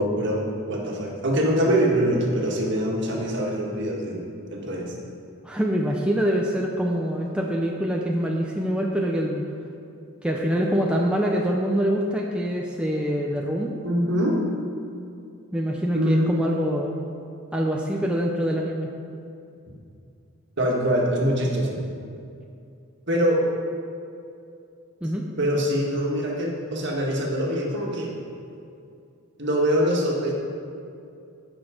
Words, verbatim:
Oh, pero, what the fuck. Aunque nunca me vi Naruto, pero sí me da mucha risa ver esos videos en, en redes. Me imagino debe ser como esta película que es malísima igual, pero que, el, que al final es como tan mala que a todo el mundo le gusta, que es eh, The Room. Uh-huh. Me imagino que uh-huh. es como algo, algo así, pero dentro del anime. Tal cual, es muy chistoso. Pero, uh-huh. pero sí, no, mira que, o sea, analizándolo bien, como que no veo los hombres.